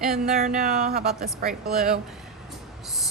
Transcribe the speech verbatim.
in there now. How about this bright blue?